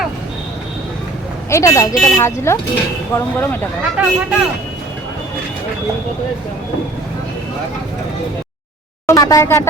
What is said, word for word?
এটা দাও যেটা ভাজলো গরম গরম এটা দাও। কাটায় কাটা